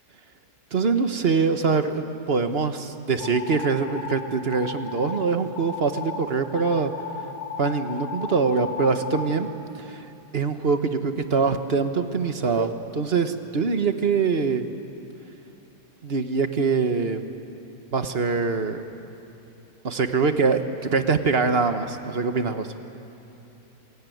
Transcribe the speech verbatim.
Entonces no sé, o sea, podemos decir que Red Red Dead Redemption dos no es un juego fácil de correr para, para ninguna computadora, pero así también es un juego que yo creo que está bastante optimizado. Entonces yo diría que, diría que va a ser, no sé, creo que, que resta esperar nada más. No sé qué opinas vos.